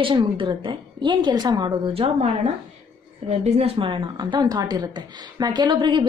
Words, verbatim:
Education ಮುಗಿದಿರುತ್ತೆ, ಏನು ಕೆಲಸ ಮಾಡೋದು, ಜಾಬ್ ಮಾಡೋಣ ಬಿಸ್ನೆಸ್ ಮಾಡೋಣ ಅಂತ ಒಂದು ಥಾಟ್ ಇರುತ್ತೆ. ಕೆಲವೊಬ್ಬರಿಗೆ